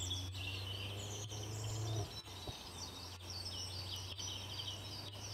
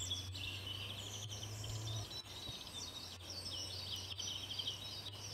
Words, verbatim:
(no speech)